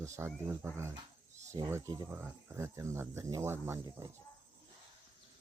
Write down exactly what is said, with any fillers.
सात दिवस बघा सेवा केली बघा, खरं त्यांना धन्यवाद मानले पाहिजे.